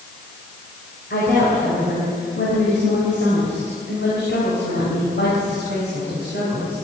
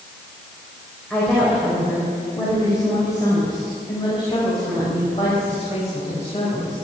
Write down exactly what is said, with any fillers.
I doubt, however, whether it is not dishonest, and whether struggles cannot be quite as disgraceful to the strugglers.